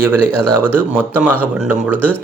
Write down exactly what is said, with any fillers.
அதாவது மொத்தமாக வேண்டும் பொழுது